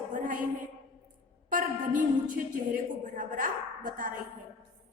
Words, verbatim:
बढ़ाई है, पर धनी मुझे चेहरे को भरा भरा बता रही है।